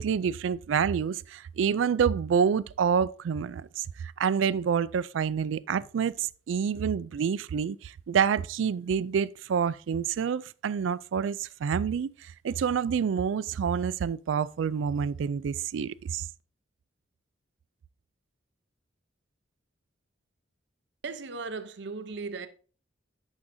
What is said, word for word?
completely different values, even though both are criminals. And when Walter finally admits, even briefly, that he did it for himself and not for his family, it's one of the most honest and powerful moments in this series. Yes, you are absolutely right.